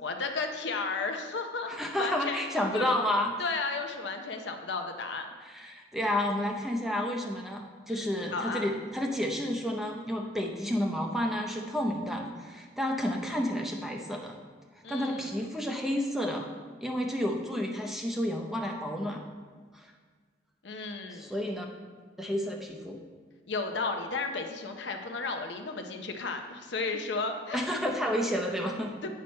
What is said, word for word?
我的个天儿，想不到吗？对啊，又是完全想不到的答案。对呀，我们来看一下为什么呢？就是它这好啊，里它的解释是说呢，因为北极熊的毛发呢是透明的，但可能看起来是白色的，但它的皮肤是嗯黑色的，因为这有助于它吸收阳光来保暖，嗯，所以呢，黑色的皮肤。有道理。但是北极熊它也不能让我离那么近去看，所以说太危险了，对吧？